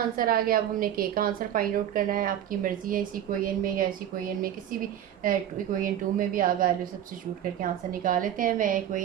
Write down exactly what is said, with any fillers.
Answer आ गया। अब हमने के का आंसर फाइंड आउट करना है। आपकी मर्ज़ी है इस इक्वेशन में या इस इक्वेशन में, किसी भी इक्वेशन टू में भी आप वैल्यू सब्स्टिट्यूट करके आंसर निकाल लेते हैं। मैं इक्वेशन